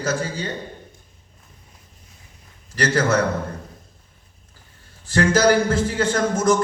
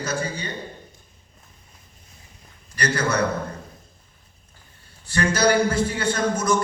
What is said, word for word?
কাছে গিয়ে যেতে হয় আমাদের। Central investigation bureau